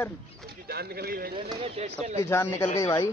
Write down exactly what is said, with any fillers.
सबकी जान निकल गई भाई।